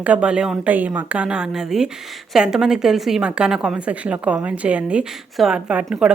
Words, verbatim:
ఇంకా భలే ఉంటాయి ఈ మకానా అన్నది. సో ఎంతమందికి తెలుసు ఈ మకానా కామెంట్ సెక్షన్లో కామెంట్ చేయండి. సో వాటిని కూడా